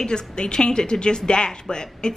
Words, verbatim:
They just they changed it to just Dash, but it